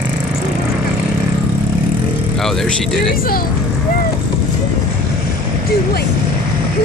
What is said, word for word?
Oh, there she did it. Dude, wait.